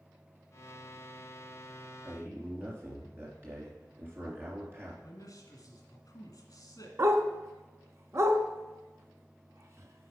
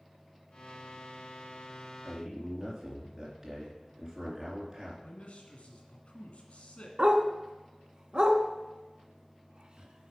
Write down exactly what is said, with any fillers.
I ate nothing that day, and for an hour past. My mistress's papoose was sick.